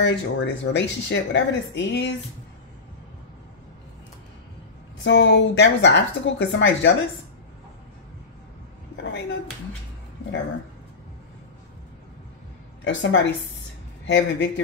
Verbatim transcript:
or this relationship, whatever this is. So that was an obstacle because somebody's jealous. I don't know. Whatever. If somebody's having victory